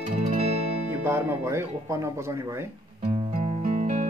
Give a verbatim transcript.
यो बारमा भए, ओपनमा बजाउने भए